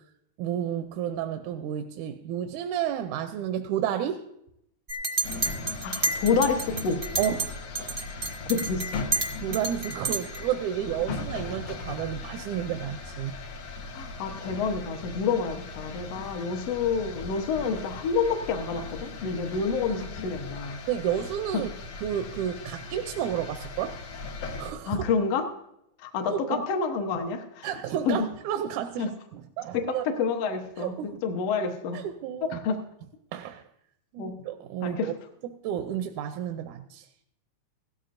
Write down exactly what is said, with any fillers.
뭐 그런 다음에 또 뭐 있지? 요즘에 마시는 게 도다리? 아, 도다리 스프. 어. 그치. 도다리 스프. 그것도 이제 여수나 이런 쪽 가면 맛있는 데 많지. 아, 대박이다. 저 물어봐야겠다. 내가 여수, 여수는 나 한 번밖에 안 가봤거든? 근데 이제 뭘 먹었는지 기억이 안 나. 그 여수는 그, 그 갓김치 먹으러 갔을걸? 아, 그런가? 아, 나 또 카페만 간 거 아니야? 그 카페만 가지. 근데 카페 그만 가야겠어. 좀 먹어야겠어. 어, 알겠어. 북도 음식 맛있는 데 많지.